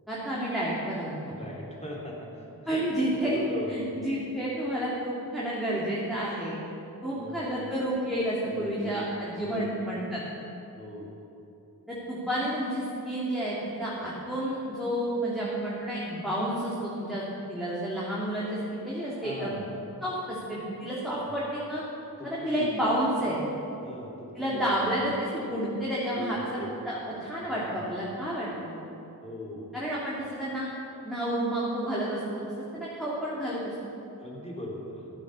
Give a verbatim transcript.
का तर आम्ही डायटवर आहोत. राइट. पण जिथे बरोबर. जिथे तुम्हाला तूप खाणं गरजेचं आहे, तूप खाल्लत तर रूप येईल असं पूर्वीच्या आजी म्हण म्हणतात. हो. तर तुपाने तुमची स्किन जी आहे तिचा आतून जो म्हणजे आपण म्हणतो ना, एक बाउन्स असतो तुमच्या स्किनला. जसं लहान मुलांची स्किन कशी असते हां, एकदम हां. सॉफ्ट असते. तिला सॉफ्ट वाटते का? कारण तिला तुपामुळे. एक बाउन्स आहे. बरोबर. तिला दाबलं तर ती अशी उडते त्याच्यावर हात असा ट छान वाटतो आपल्याला. का वाटतो? हो. कारण आपण तसं त्यांना न्हाऊ, माखू घालत असतो. तसंच त्यांना खाऊ पण घालत असतो. अगदी बरोबर.